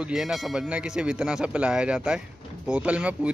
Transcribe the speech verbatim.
ये ना समझना कि सिर्फ इतना सा पिलाया जाता है, बोतल में पूरी